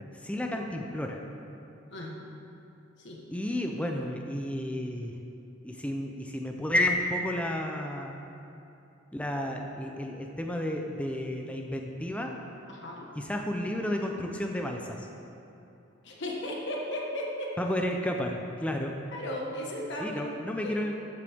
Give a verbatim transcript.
Sí, La Cantimplora. Ah, sí. Y bueno, y, y, si, y si me puede un poco la, la, el, el tema de, de la inventiva, Ajá. quizás un libro de construcción de balsas. Para poder escapar, claro. Claro, ese está Sí, no, no me quiero, bien.